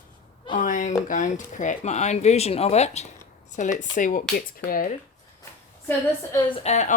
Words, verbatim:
I'm going to create my own version of it. So let's see what gets created. So this is an